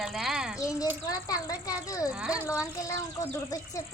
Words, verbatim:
ఏం చేసుకోవాలో తెల్లదు కాదు లోనికి వెళ్ళా ఇంకో దుర్పచ్చి